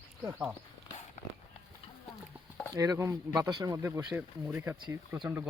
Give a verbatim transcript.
এরকম বাতাসের মধ্যে বসে মুড়ি খাচ্ছি, প্রচন্ড